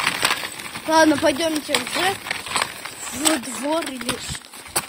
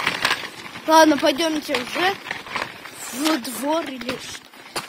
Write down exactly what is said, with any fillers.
Ладно, пойдемте в, в двор или